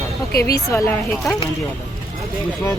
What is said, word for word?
Okay वीस वाला आहे का?